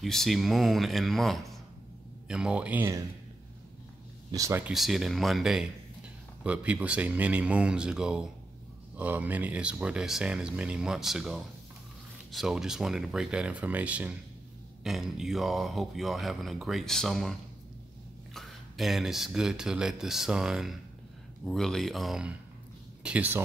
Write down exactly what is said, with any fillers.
you see moon in month, M O N, just like you see it in Monday. But people say many moons ago, uh, many is what they're saying is many months ago. So just wanted to break that information. And you all, hope you all having a great summer. And it's good to let the sun really um, kiss on